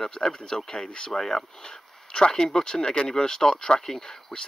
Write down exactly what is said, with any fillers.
everything's okay. This is where I am. Tracking button, again, if you want to start tracking, which